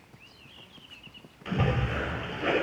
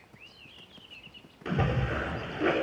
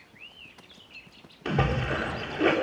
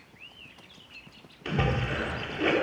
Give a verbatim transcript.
(no speech)